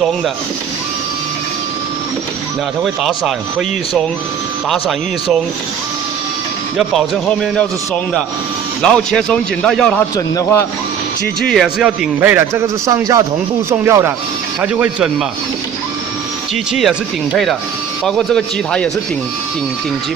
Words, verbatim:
松的，那它会打闪，会易松，打闪易松，要保证后面要是松的。然后切松紧带要它准的话，机具也是要顶配的，这个是上下同步送料的，它就会准嘛。机器也是顶配的，包括这个机台也是顶顶顶级。